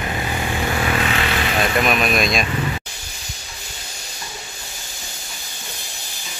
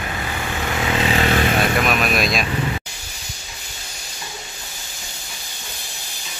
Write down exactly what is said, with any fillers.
À, cảm ơn mọi người nha.